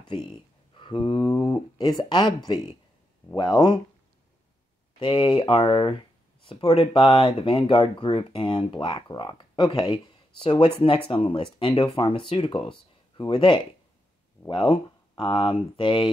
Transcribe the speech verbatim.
Abby. Who is Abby? Well, they are supported by the Vanguard Group and BlackRock. Okay, so what's next on the list? Endo Pharmaceuticals. Who are they? Well, um, they